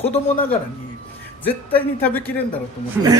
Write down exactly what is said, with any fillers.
子供ながらに絶対に食べきれんだろうと思って